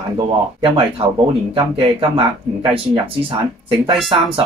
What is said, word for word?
嘅喎，因為投保年金嘅金額唔計算入資產，剩低三十